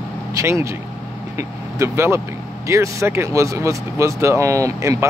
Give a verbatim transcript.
changing, developing. Gear second was was was the um embodiment